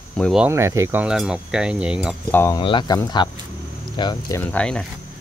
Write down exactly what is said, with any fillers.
mười bốn này thì con lên một cây nhị ngọc toàn lá cẩm thạch cho chị mình thấy nè.